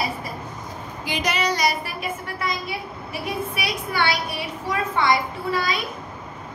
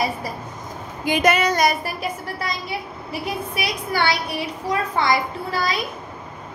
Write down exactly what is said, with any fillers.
Less than, greater and less than कैसे बताएंगे? लेकिन six nine eight four five to nine